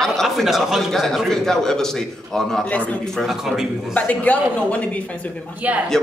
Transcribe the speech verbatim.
I don't, I don't think that's a hundred percent true. I don't think a guy will ever say, "Oh no, I can't really be friends." I can't be with him. But the girl will not want to be friends with him. Yeah.